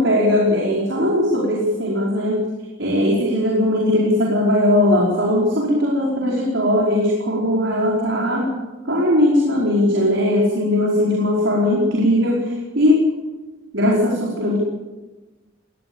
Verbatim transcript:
pega bem, falando sobre esses temas, né? É, esses dias eu vi uma entrevista da Viola falando sobre toda a trajetória, de como ela tá claramente na mídia, né? Ascendeu assim de uma forma incrível e graças aos seus produtos